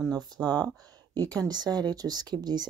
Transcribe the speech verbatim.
on the floor. You can decide to skip this